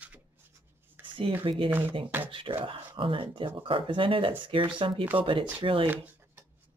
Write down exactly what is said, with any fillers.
see if we get anything extra on that devil card, because I know that scares some people, but it's really